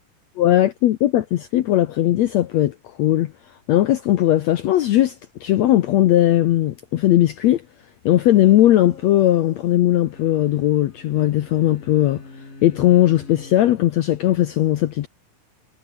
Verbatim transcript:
Ouais, activité pâtisserie pour l'après-midi, ça peut être cool. Maintenant, qu'est-ce qu'on pourrait faire? Je pense juste, tu vois, on prend des, on fait des biscuits et on fait des moules un peu, euh, on prend des moules un peu euh, drôles, tu vois, avec des formes un peu euh, étranges ou spéciales. Comme ça, chacun fait son, sa petite